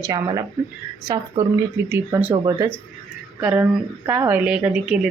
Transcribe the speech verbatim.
आम्हाला पण साफ करून घेतली ती पण सोबतच, कारण काय व्हायला कधी केले